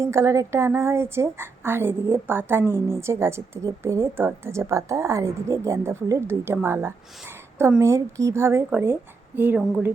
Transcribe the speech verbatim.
Pink colour একটা আনা হয়েছে, আর এদিকে পাতা নিয়ে নিয়েছে গাছের থেকে পেড়ে, তরতাজা পাতা, আর এদিকে গাঁদা ফুলের দুইটা মালা। তো মেয়ের কীভাবে করে এই রঙ্গোলি